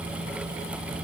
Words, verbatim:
(no speech)